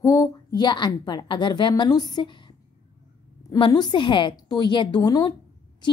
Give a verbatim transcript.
हो या अनपढ़। अगर वह मनुष्य मनुष्य है तो यह दोनों